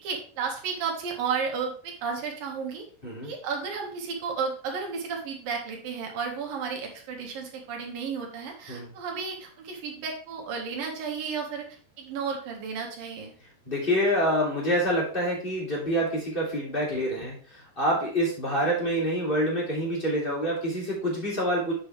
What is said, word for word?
देखिए, last week आपसे और अ, क्विक आंसर चाहूँगी हुँ, हुँ। कि अगर हम किसी को अ, अगर हम किसी का फीडबैक लेते हैं और वो हमारी एक्सपेक्टेशंस के अकॉर्डिंग नहीं होता है, हुँ। तो हमें उनके फीडबैक को अ, लेना चाहिए या फिर इग्नोर कर देना चाहिए? देखिए अ, मुझे ऐसा लगता है कि जब भी आप किसी का फीडबैक ले रहे हैं, आप इस भारत में ही नहीं वर्ल्ड में कहीं भी चले जाओगे, आप किसी से कुछ भी सवाल पूछ